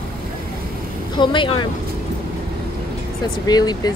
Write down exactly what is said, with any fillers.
Hold my arm. So it's really busy.